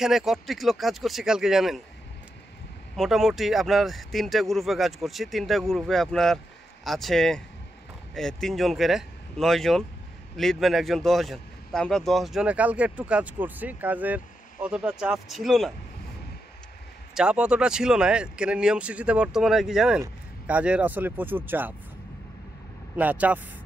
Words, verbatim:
এখানে কতটি লোক কাজ করছে কালকে জানেন? মোটামুটি আপনার তিনটা গ্রুপে কাজ করছি। তিনটা গ্রুপে আপনার আছে তিনজন করে, নয়জন, লিডম্যান একজন, দশজন। তা আমরা দশ জনে কালকে একটু কাজ করছি। কাজের অতটা চাপ ছিল না, চাপ অতটা ছিল না কেন নিয়ম সিটিতে বর্তমানে কি জানেন, কাজের আসলে প্রচুর চাপ না, চাপ